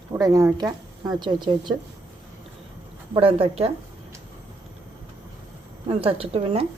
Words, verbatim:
ഇവിടെ ഇങ്ങനെ വയ്ക്കാം. വെച്ച് വെച്ച് വെച്ച് ഇവിടെ തയ്ക്കാം. തയ്ച്ചിട്ട് പിന്നെ